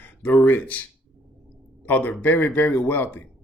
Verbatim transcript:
The rich or the very, very wealthy